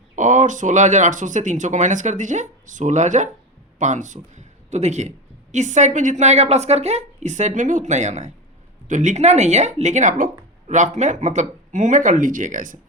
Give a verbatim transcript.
और सोलह हज़ार आठ सौ से तीन सौ को माइनस कर दीजिए, सोलह हज़ार पाँच सौ। तो देखिए इस साइड में जितना आएगा प्लस करके इस साइड में भी उतना ही आना है। तो लिखना नहीं है, लेकिन आप लोग रफ में मतलब मुंह में कर लीजिएगा ऐसे।